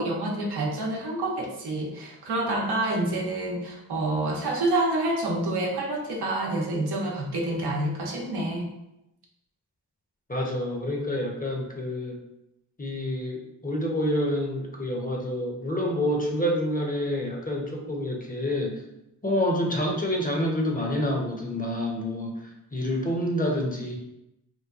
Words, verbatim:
영화들이 발전을 한 거겠지. 그러다가 인제는 어 사 수상을 할 정도의 퀄리티가 돼서 인정을 받게 된 게 아닐까 싶네. 맞아. 그러니까 약간 그, 이 올드보이라는 그 영화도 물론 뭐 중간중간에 약간 조금 이렇게 어 좀 자극적인 장면들도 많이 나오거든. 막 뭐 이를 뽑는다든지